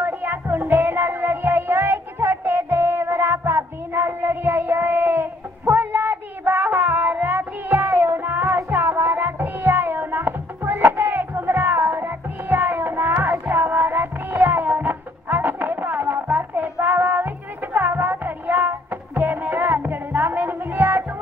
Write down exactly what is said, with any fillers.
कुंडे नाल लड़िया योए कि छोटे देवरा भाभी नाल लड़िया योए फुल्ला दी बहार राती आयो ना शावा राती आयो ना फुल गए घुमराओ राती आयो ना शावा राती आयो ना आसे पावा पासे पावा विच विच पावा करिया जे मेरा अंजड़ ना मैनू मिलिया